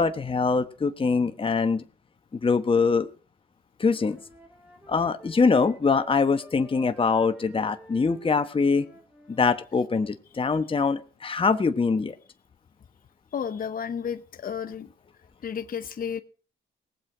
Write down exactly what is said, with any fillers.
about health, cooking, and global cuisines. Uh, you know, well, I was thinking about that new cafe that opened downtown. Have you been yet? Oh, the one with uh, ri- ridiculously.